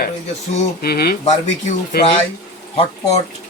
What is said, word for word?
এই যে soup, barbecue, fry, hotpot,